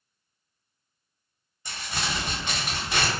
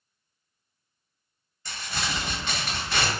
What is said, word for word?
(no speech)